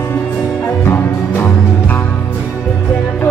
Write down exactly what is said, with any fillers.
(no speech)